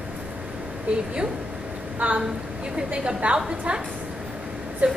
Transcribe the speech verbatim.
gave you. Um, you can think about the text.